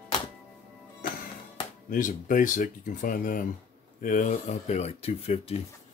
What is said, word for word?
These are basic. You can find them. Yeah, I'll pay like two fifty.